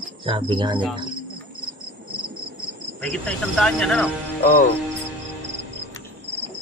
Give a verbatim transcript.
Sabi nga nila. May kita isang daan yan, ano? Oo. Oh.